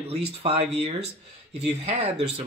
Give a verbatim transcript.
at least five years. If you've had, there's some